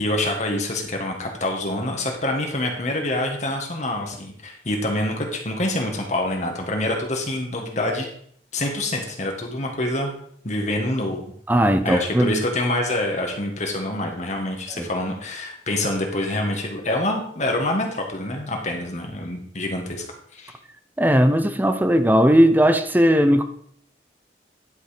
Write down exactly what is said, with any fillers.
E eu achava isso, assim, que era uma capital zona. Só que pra mim foi minha primeira viagem internacional, assim. E eu também nunca, tipo, não conhecia muito São Paulo nem nada. Então pra mim era tudo, assim, novidade cem por cento, assim. Era tudo uma coisa vivendo um novo. Ah, Aí eu então acho que é por isso que foi. eu tenho mais, é, acho que me impressionou mais. Mas realmente, você falando, pensando depois, realmente, é uma, era uma metrópole, né? Apenas, né? Gigantesca. É, mas o final foi legal. E eu acho que você me